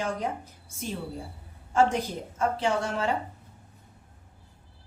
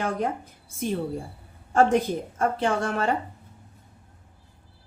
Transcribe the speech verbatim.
क्या हो गया, सी हो गया। अब देखिए अब क्या होगा हमारा,